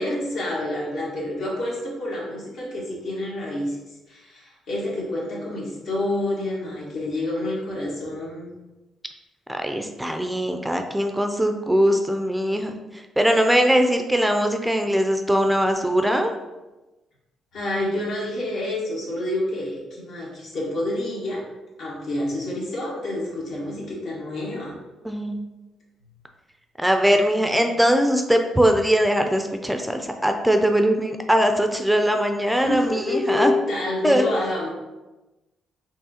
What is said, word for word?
Él sabe, la verdad, pero yo apuesto por la música que sí tiene raíces. Esa que cuenta como historias, mae, que le llega a uno el corazón. Ay, está bien, cada quien con sus gustos, mija. Pero no me venga a decir que la música en inglés es toda una basura. Ay, yo no dije eso, solo digo que, que, mae, que usted podría ampliar sus horizontes, escuchar musiquita nueva. Mm. A ver, mija, entonces usted podría dejar de escuchar salsa a todo volumen a las ocho de la mañana, mija. Tal vez lo haga